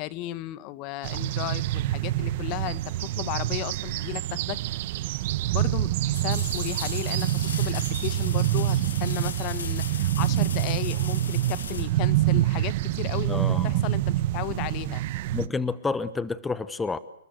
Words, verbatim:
كريم وإندرايف والحاجات اللي كلها انت بتطلب عربيه اصلا تجيلك تاخدك، برضو تحسها مش مريحه. ليه؟ لانك هتطلب الابلكيشن برضو هتستنى مثلا عشر دقايق، ممكن الكابتن يكنسل، حاجات كتير قوي ممكن اه تحصل انت مش متعود عليها. ممكن مضطر انت بدك تروح بسرعة.